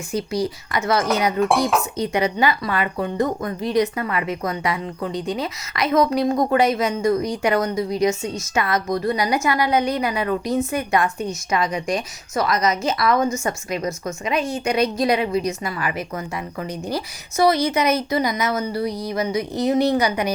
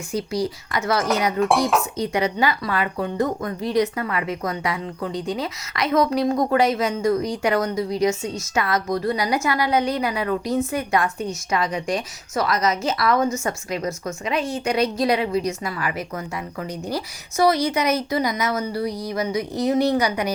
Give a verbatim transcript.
Recipe ಅಥವಾ ಏನಾದರೂ tips ಈ ಥರದನ್ನ ಮಾಡಿಕೊಂಡು ಒಂದು ವೀಡಿಯೋಸ್ನ ಮಾಡಬೇಕು ಅಂತ ಅಂದ್ಕೊಂಡಿದ್ದೀನಿ. ಐ ಹೋಪ್ ನಿಮಗೂ ಕೂಡ ಈ ಒಂದು ಈ ಥರ ಒಂದು ವೀಡಿಯೋಸ್ ಇಷ್ಟ ಆಗ್ಬೋದು. ನನ್ನ ಚಾನಲಲ್ಲಿ ನನ್ನ ರೊಟೀನ್ಸೇ ಜಾಸ್ತಿ ಇಷ್ಟ ಆಗುತ್ತೆ. ಸೊ ಹಾಗಾಗಿ ಆ ಒಂದು ಸಬ್ಸ್ಕ್ರೈಬರ್ಸ್ಗೋಸ್ಕರ ಈ ಥರ ರೆಗ್ಯುಲರಾಗಿ ವೀಡಿಯೋಸ್ನ ಮಾಡಬೇಕು ಅಂತ ಅಂದ್ಕೊಂಡಿದ್ದೀನಿ. ಸೊ ಈ ಥರ ಇತ್ತು ನನ್ನ ಒಂದು ಈ ಒಂದು ಈವ್ನಿಂಗ್ ಅಂತಲೇ